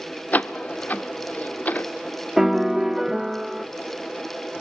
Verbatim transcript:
(no speech)